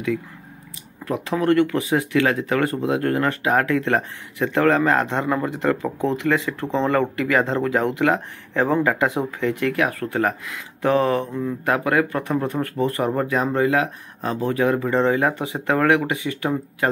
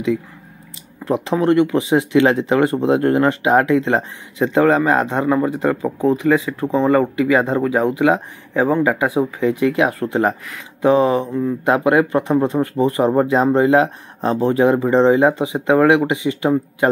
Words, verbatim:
प्रथम जो प्रोसेस थिला जिते सुभद्रा योजना स्टार्ट होता से आम आधार नंबर जो पकाउले से कौन ओटीपी आधार को जाऊला एवं डाटा सब फेच होकर आसूला तो तापर प्रथम प्रथम बहुत सर्वर जाम रहा बहुत जगह भिड़ रहा तो से गोटे सिस्टम